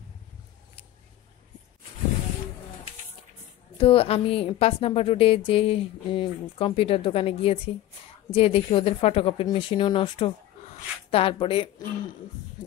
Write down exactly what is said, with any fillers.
তো আমি পাঁচ নাম্বার রোডে যে কম্পিউটার দোকানে গিয়েছি, যে দেখি ওদের ফটোকপির মেশিনও নষ্ট, তারপরে